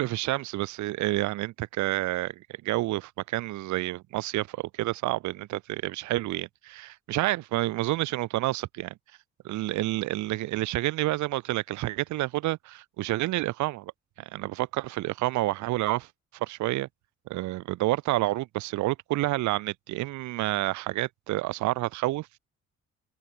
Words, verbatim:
في الشمس بس، يعني انت كجو في مكان زي مصيف او كده صعب ان انت ت- مش حلو يعني. مش عارف، ما ما اظنش انه متناسق يعني. ال- ال- اللي اللي شاغلني بقى زي ما قلت لك الحاجات اللي هاخدها، وشاغلني الاقامه بقى. يعني انا بفكر في الاقامه واحاول اوفر شويه. آه، دورت على عروض، بس العروض كلها اللي على النت يا اما حاجات اسعارها تخوف،